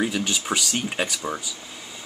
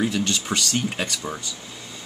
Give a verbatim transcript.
or even just perceived experts.